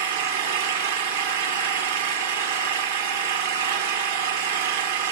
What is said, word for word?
(no speech)